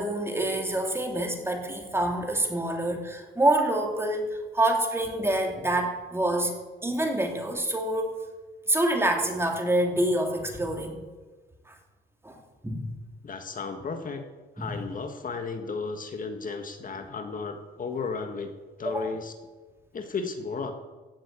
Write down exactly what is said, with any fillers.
Moon is uh, famous, but we found a smaller, more local hot spring there that was even better. So, so relaxing after a day of exploring. That sounds perfect. I love finding those hidden gems that are not overrun with tourists. It feels more